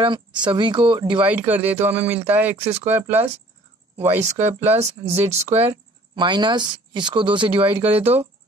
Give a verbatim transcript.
हम सभी को डिवाइड कर दे तो हमें मिलता है x square plus Y square plus Z square minus इसको दो से डिवाइड करें तो